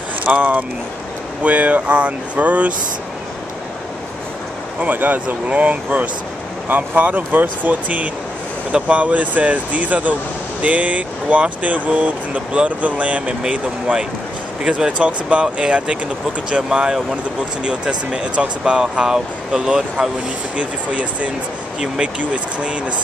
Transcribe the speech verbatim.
Um, we're on verse, oh my God, it's a long verse. I'm part of verse fourteen, but the part where it says, these are the, they washed their robes in the blood of the Lamb and made them white. Because what it talks about, and I think in the book of Jeremiah, one of the books in the Old Testament, it talks about how the Lord, how when He forgives you for your sins, He will make you as clean as